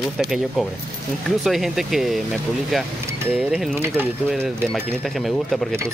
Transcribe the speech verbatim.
Me gusta que yo cobre. Incluso hay gente que me publica, eh, eres el único youtuber de maquinitas que me gusta porque tú